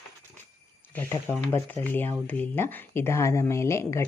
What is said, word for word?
ಘಟಕ ಒಂಬತ್ತರಲ್ಲಿ ಯಾವುದೂ ಇಲ್ಲ. ಇದಾದ ಮೇಲೆ ಘಟ